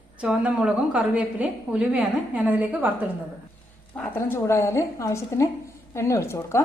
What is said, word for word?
ചുവന്ന മുളകും കറിവേപ്പിലയും ഉലുവയാണ് ഞാനതിലേക്ക് വറുത്തിടുന്നത്. പാത്രം ചൂടായാൽ ആവശ്യത്തിന് എണ്ണ ഒഴിച്ചു കൊടുക്കാം.